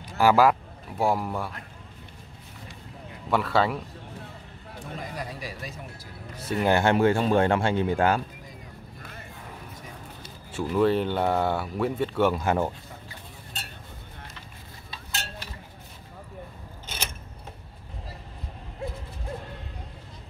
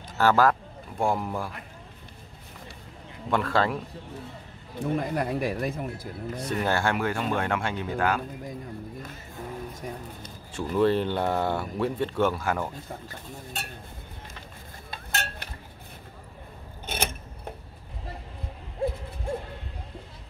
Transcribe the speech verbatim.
Abat vòm Văn Khánh. Lúc nãy là anh để ở đây xong lại chuyển lên đây. Sinh ngày hai mươi tháng mười năm hai nghìn không trăm mười tám. Chủ nuôi là Nguyễn Viết Cường, Hà Nội.